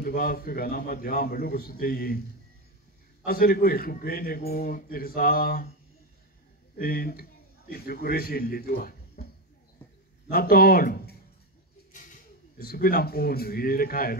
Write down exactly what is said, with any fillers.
va fika na madyambu loko swi te yini a swi ri ku hi hlupheni ku tirhisa decoration letiwani na tolo hi siku nampundzu hi le kaya